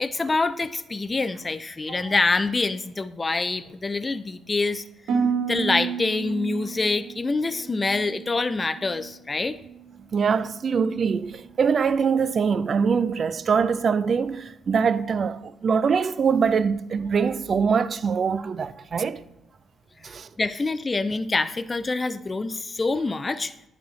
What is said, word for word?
It's about the experience, I feel, and the ambience, the vibe, the little details, the lighting, music, even the smell, it all matters, right? Yeah, absolutely. Even I think the same. I mean, restaurant is something that uh, not only food, but it, it brings so much more to that, right? Definitely. I mean, cafe culture has grown so much.